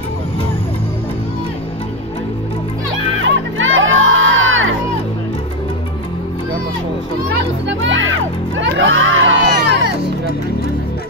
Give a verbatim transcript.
Я пошел. Градусы, давай!